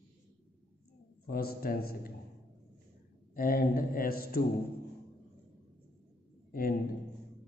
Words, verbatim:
first and second, and S two in